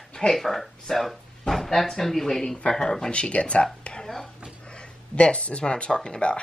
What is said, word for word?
paper. So that's going to be waiting for her when she gets up. Yeah. This is what I'm talking about.